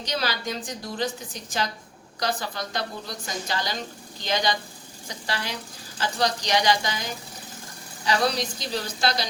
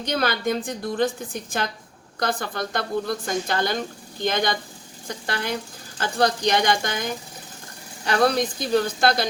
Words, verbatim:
के माध्यम से दूरस्थ शिक्षा का सफलतापूर्वक संचालन किया जा सकता है अथवा किया जाता है एवं इसकी व्यवस्था करने